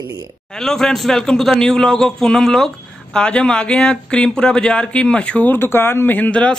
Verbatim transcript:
लिए। Hello friends, welcome to the new vlog of Poonam vlog. आज हम आ गए हैं करीमपुरा बाजार की मशहूर दुकान महिंद्रा